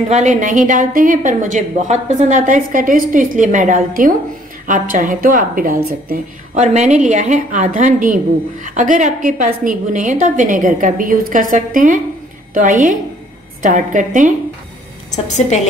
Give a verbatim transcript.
वाले नहीं डालते हैं, पर मुझे बहुत पसंद आता है इसका टेस्ट, तो इसलिए मैं डालती हूँ। आप चाहें तो आप भी डाल सकते हैं। और मैंने लिया है आधा नींबू। अगर आपके पास नींबू नहीं है तो आप विनेगर का भी यूज कर सकते हैं। तो आइए स्टार्ट करते हैं। सबसे पहले